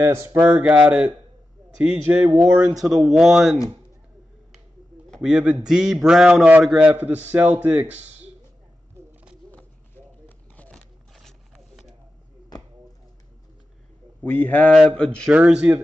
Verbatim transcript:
Yeah, Spur got it. T J Warren to the one. We have a D Brown autograph for the Celtics. We have a jersey of